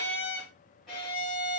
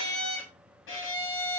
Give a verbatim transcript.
(no speech)